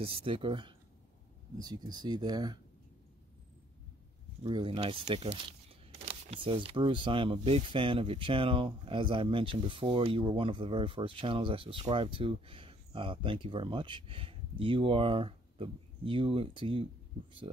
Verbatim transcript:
The sticker, as you can see there, really nice sticker. It says, Bruce, I am a big fan of your channel. As I mentioned before, you were one of the very first channels I subscribed to. Uh, thank you very much. You are the you to you.